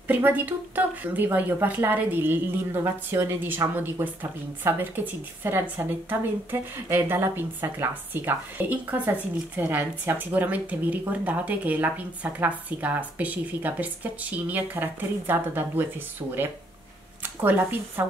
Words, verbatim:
Prima di tutto vi voglio parlare dell'innovazione, diciamo, di questa pinza, perché si differenzia nettamente eh, dalla pinza classica. E in cosa si differenzia? Sicuramente vi ricordate che la pinza classica specifica per schiaccini è caratterizzata da due fessure. Con la pinza